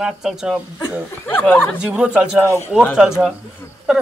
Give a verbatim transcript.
नाक चल्छ जिब्रो चल्छ ओठ चल्छ तर